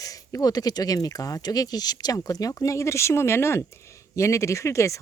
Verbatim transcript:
이거 어떻게 쪼갭니까? 쪼개기 쉽지 않거든요. 그냥 이대로 심으면은 얘네들이 흙에서